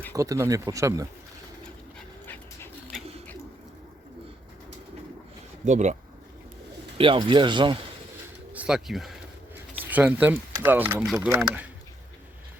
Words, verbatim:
Koty nam niepotrzebne. Dobra, ja wjeżdżam z takim sprzętem. Zaraz wam dogramy